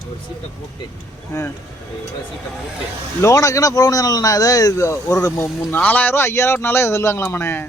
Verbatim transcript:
ஒரு சீட்டை போட்டு சீட்டை போட்டு லோனுக்குன்னா போகணும். இது ஒரு நாலாயிரம் ரூபா ஐயாயிரம் ரூபாய்னாலே சொல்லுவாங்களாமாண்ணே.